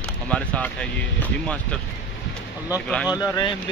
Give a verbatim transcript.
हमारे साथ है ये जिम मास्टर। अल्लाह ताला रहम